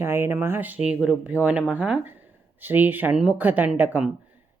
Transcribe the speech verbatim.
నమః. శ్రీ గురుభ్యో నమః. శ్రీ షణ్ముఖ తండకం